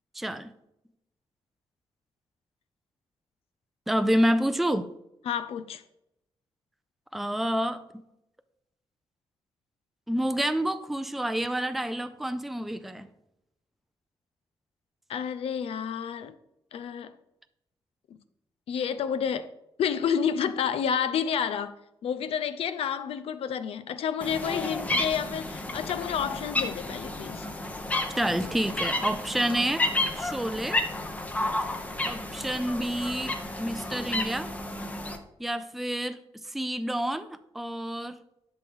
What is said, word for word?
चल। अभी मैं पूछूं। हाँ पूछ। अ, मोगेम्बो खुश हुआ ये वाला डायलॉग कौन सी मूवी का है? अरे यार, अ, ये तो मुझे बिल्कुल नहीं पता, याद ही नहीं आ रहा। मूवी तो देखी है, नाम बिल्कुल पता नहीं है। अच्छा मुझे कोई हिंट दे या फिर, अच्छा मुझे ऑप्शंस दे दे पहले प्लीज। चल ठीक है, option A Sholay, option B mister India, या फिर सी डॉन, और